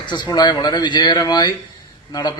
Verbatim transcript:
സക്സസ്ഫുള്ളായി വളരെ വിജയകരമായി നടപ്പിൽ